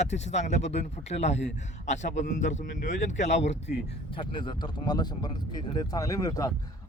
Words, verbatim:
अतिशय चांगल्या पद्धतीने फुटलेला आहे. अशा पद्धतीने जर तुम्ही नियोजन केला वरती छाटणीचं तर तुम्हाला शंभर टक्के घडे चांगले मिळतात.